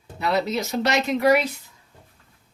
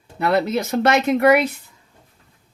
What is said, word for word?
Now let me get some bacon grease.